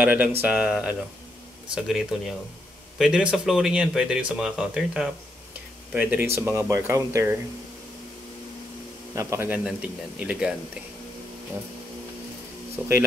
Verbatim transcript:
Para lang sa ano, sa ganito niya. Pwede rin sa flooring yan, pwede rin sa mga countertop, pwede rin sa mga bar counter. Napakagandang tingnan, elegante. So kailangan